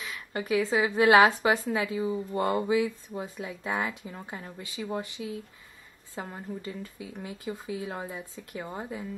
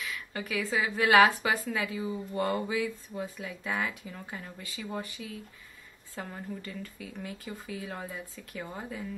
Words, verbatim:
Okay, so if the last person that you were with was like that, you know, kind of wishy-washy, someone who didn't feel, make you feel all that secure, then